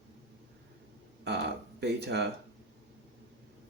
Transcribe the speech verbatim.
uh, beta